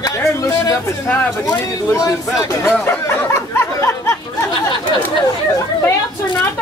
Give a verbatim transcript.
Darren loosened up his tie, but he needed to loosen his belt up. Belts are not the